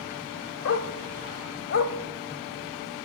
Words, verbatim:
(no speech)